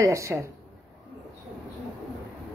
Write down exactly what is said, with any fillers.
Yaşar.